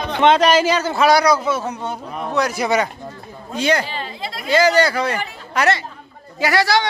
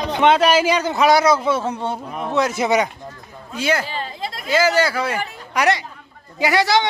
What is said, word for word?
माता आई नहीं यार, तुम खड़ा रहो। वो अच्छे बरा ये ये देखो, अरे कैसे जाओ।